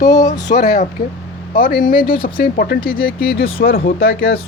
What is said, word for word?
तो स्वर है आपके, और इनमें जो सबसे इम्पोर्टेंट चीज़ है कि जो स्वर होता है क्या,